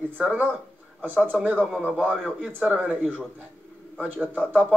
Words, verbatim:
i crna, a sad sam nedavno nabavio i crvene i žute. Znači, ta, ta